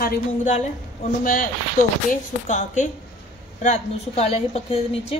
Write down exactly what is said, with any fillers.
सारी मूंग दाल है, उन्होंने मैं धो के सुका के रात में सुका लिया पखे के नीचे।